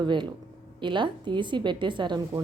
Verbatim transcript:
వేలు ఇలా తీసి పెట్టేశారనుకోండి,